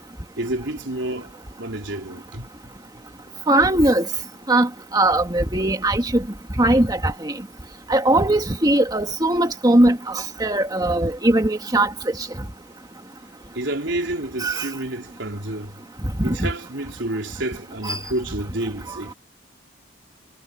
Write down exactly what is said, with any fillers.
It's a bit more manageable. Farm nuts. Huh, uh, maybe I should try that again. I always feel uh, so much calmer after uh, even a short session. It's amazing what a few minutes can do. It helps me to reset and approach the day with a